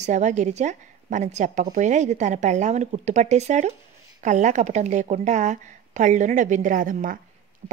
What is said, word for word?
చూసావా గిరిజ, మనం చెప్పకపోయినా ఇది తన పెళ్ళామని గుర్తుపట్టేశాడు. కల్లా కపటం లేకుండా పళ్ళున నవ్వింది రాధమ్మ.